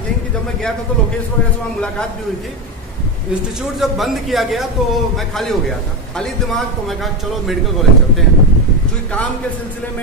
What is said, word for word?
कि जब मैं गया था तो लोकेश वगैरह से वहाँ मुलाकात भी हुई थी। इंस्टीट्यूट जब बंद किया गया तो मैं खाली हो गया था, खाली दिमाग, तो मैं कहा चलो मेडिकल कॉलेज चलते हैं, क्योंकि काम के सिलसिले में